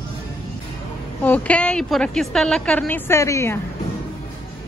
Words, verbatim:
Ok, por aquí está la carnicería.